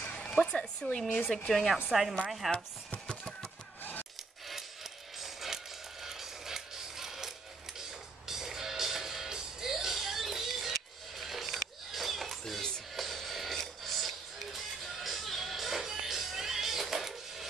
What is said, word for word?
What's that silly music doing outside of my house? There's